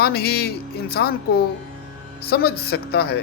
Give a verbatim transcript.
इंसान ही इंसान को समझ सकता है।